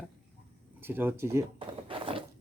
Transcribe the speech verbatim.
সেটা হচ্ছে যে